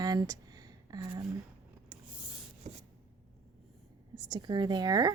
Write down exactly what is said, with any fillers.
and um, sticker there.